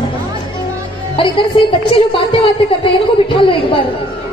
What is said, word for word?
और इधर से बच्चे जो बातें बातें करते हैं इनको बिठा लो एक बार।